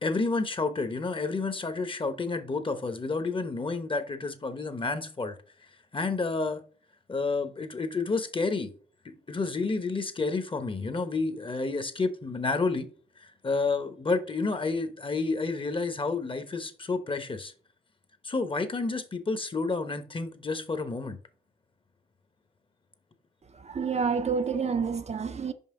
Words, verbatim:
Everyone shouted, you know, everyone started shouting at both of us without even knowing that it is probably the man's fault. And uh, uh, it, it, it was scary. It, it was really, really scary for me. You know, we I escaped narrowly. Uh, but, you know, I, I, I realize how life is so precious. So why can't just people slow down and think just for a moment? Yeah, I totally understand.